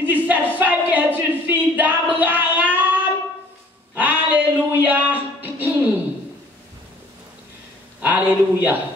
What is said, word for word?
dix-sept feuilles qui est une fille d'Abraham. Alléluia. Alléluia.